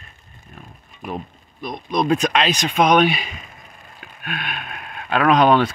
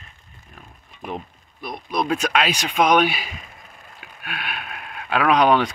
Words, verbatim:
You know, little, little, little bits of ice are falling. I don't know how long this